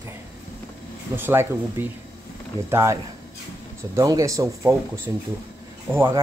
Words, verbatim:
most likely will be your diet. So don't get so focused into, oh, I got